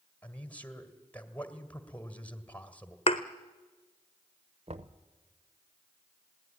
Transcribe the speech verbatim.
I mean, sir, that what you propose is impossible.